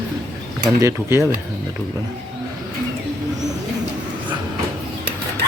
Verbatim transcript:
এখান দিয়ে ঢুকে যাবে, ঢুকবে না।